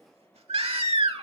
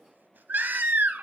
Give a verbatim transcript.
(no speech)